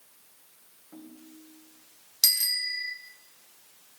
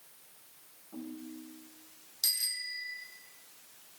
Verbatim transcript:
(no speech)